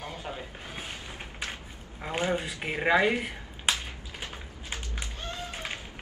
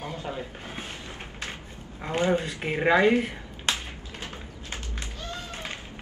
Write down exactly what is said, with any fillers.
Vamos a ver. Ahora os querráis